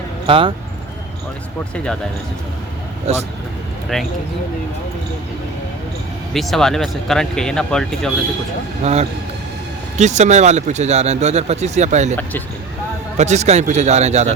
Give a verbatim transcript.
हाँ और स्पोर्ट से ज़्यादा है वैसे तो और रैंकिंग बीस सवाल है वैसे करंट के, ये ना पॉलिटी ज्योग्राफी कुछ। हाँ किस समय वाले पूछे जा रहे हैं, दो हज़ार पच्चीस या पहले? पच्चीस पच्चीस का ही पूछे जा रहे हैं ज़्यादा।